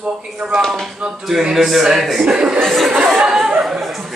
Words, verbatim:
walking around, not doing, doing any, no, no, anything.